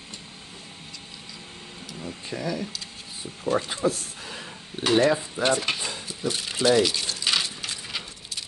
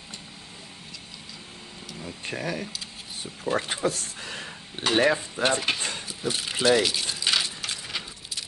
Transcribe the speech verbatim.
Okay, support was left at the plate.